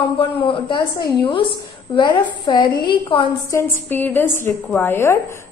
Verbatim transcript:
compound motors are used where a fairly constant speed is required